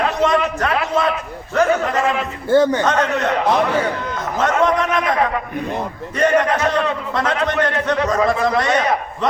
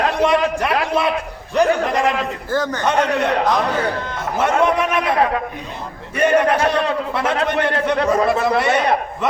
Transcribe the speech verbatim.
Jaguar, Jaguar, Zoli Bagarambi. Amen. Hallelujah. Amen. Marwa kana kaka. Ye kaka shaka management ya February kwa